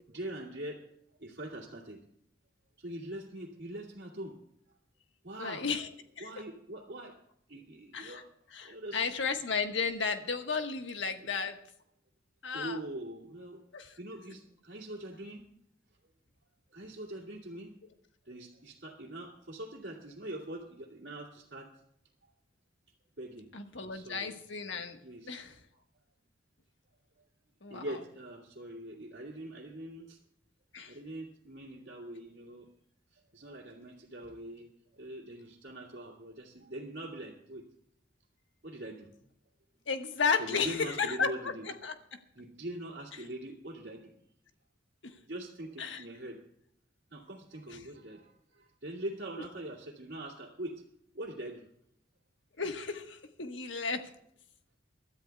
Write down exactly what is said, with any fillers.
There and there, a fight has started. So he left me. He left me at home. Why? Like, Why? Why? Why? You know, you know, I this- trust my gen that they will not leave it like that. Ah, oh well, you know this. Can you see what you're doing? Can you see what you're doing to me? Then you, you start. You know, for something that is not your fault, you now have to start begging. I'm sorry, apologizing and please. You get. wow. Uh, sorry, I didn't. I didn't. I didn't mean it that way. You know, it's not like I meant it that way. Uh, then you turn out to apologize. Then you now be like, wait, what did I do? So you dare not ask a Exactly. lady what did you do? You dare not ask a lady what did I do? Just think it in your head. Now come to think of it, what did I do? Then later on, after you have said, you now ask her, wait, what did I do? You left.